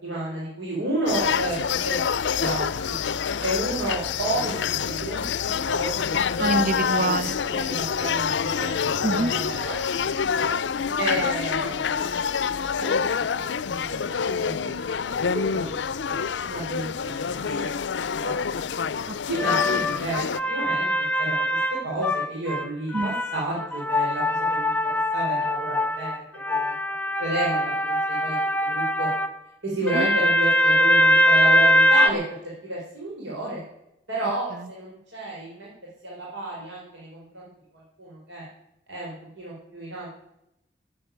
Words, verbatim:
settimana, di cui uno è l'individuale. Mm-hmm. Io ero lì in passaggio, che la cosa che mi interessava era lavorare bene, perché credevo nella funzionalità di questo gruppo, che sicuramente era diverso da quello con il quale lavoravo in Italia e per certi versi migliore, però se non c'è il mettersi alla pari anche nei confronti di qualcuno che è un pochino più in alto